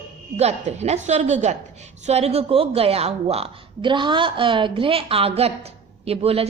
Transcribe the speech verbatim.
गत है ना, स्वर्गगत, स्वर्ग को गया हुआ। ग्रह ग्रह आगत ये बोला